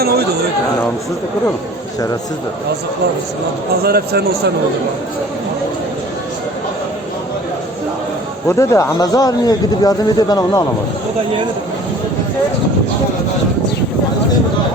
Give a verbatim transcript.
Oydu oydu. Namussuzdur kurum. Şerefsizdir. Yazıklar olsun. Pazar hep sen olsan oydu. O da da Amazon niye gidip yardım ediyor ben onu anlamadım. O da yeğenidir.